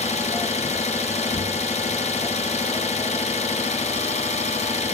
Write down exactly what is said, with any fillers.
(no speech)